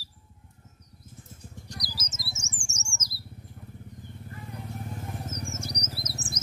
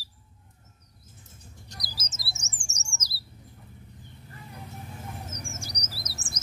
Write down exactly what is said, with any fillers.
(no speech)